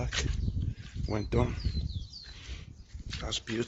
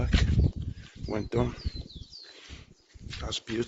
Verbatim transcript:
Went down. That's beautiful.